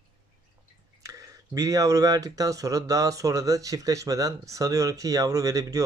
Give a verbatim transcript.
Bir yavru verdikten sonra daha sonra da çiftleşmeden sanıyorum ki yavru verebiliyor.